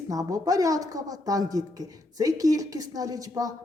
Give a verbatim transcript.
або порядкова. Так, дітки, це кількісна лічба,